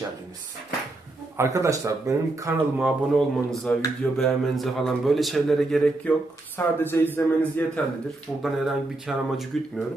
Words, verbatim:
geldiniz. Arkadaşlar benim kanalıma abone olmanıza, video beğenmenize falan böyle şeylere gerek yok. Sadece izlemeniz yeterlidir. Buradan herhangi bir kar amacı gütmüyorum.